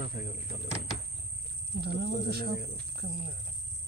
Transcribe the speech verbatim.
জলের মধ্যে সাপ কেমন